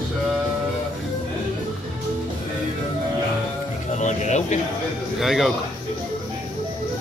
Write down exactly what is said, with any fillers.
Dus, uh, hier een, uh, ja, ik ga wel een keer helpen. Ja, ik ook.